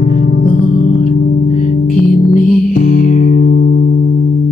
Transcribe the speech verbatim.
Lord, keep me here.